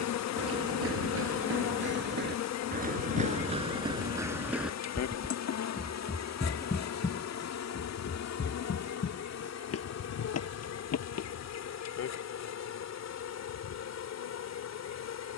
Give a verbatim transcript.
(no speech)